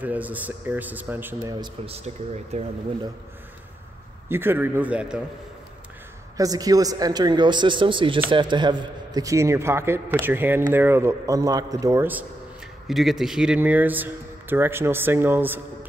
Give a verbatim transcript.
If it has an air suspension, they always put a sticker right there on the window. You could remove that though. Has the keyless enter and go system, so you just have to have the key in your pocket, put your hand in there, it'll unlock the doors. You do get the heated mirrors, directional signals,